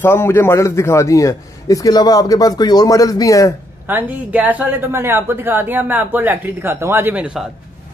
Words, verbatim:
साहब मुझे मॉडल्स दिखा दिए हैं, इसके अलावा आपके पास कोई और मॉडल्स भी हैं? हाँ जी, गैस वाले तो मैंने आपको दिखा दिया, मैं आपको इलेक्ट्रिक दिखाता हूँ, आज मेरे साथ।